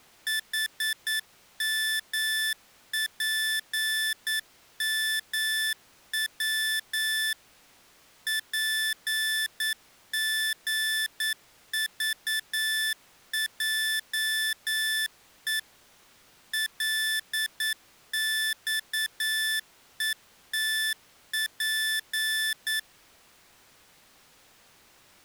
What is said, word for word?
(no speech)